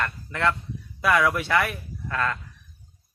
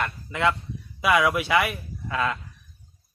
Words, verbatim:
นะครับถ้าเราไปใช้